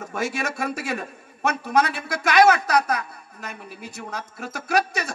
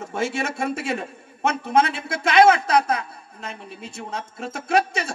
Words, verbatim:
वय गेलं खरंत गेलं, पण तुम्हाला नेमकं काय वाटतं आता? नाही म्हणले, मी जीवनात कृतकृत्य